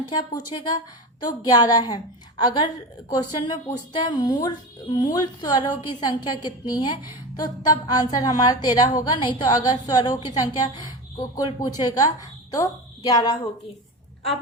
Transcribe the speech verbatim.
संख्या पूछेगा तो ग्यारह है। अगर क्वेश्चन में पूछता है मूल मूल स्वरों की संख्या कितनी है तो तब आंसर हमारा तेरह होगा, नहीं तो अगर स्वरों की संख्या कुल पूछेगा तो ग्यारह होगी।